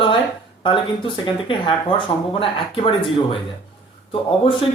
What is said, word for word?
হয় তাহলে কিন্তু সেখান থেকে হ্যাক হওয়ার সম্ভাবনা একেবারে জিরো হয়ে যায়। তো অবশ্যই